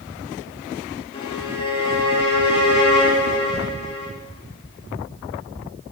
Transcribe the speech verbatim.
(no speech)